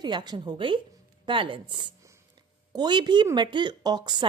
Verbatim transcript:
Reaction हो गई balance. कोई भी मेटल ऑक्साइड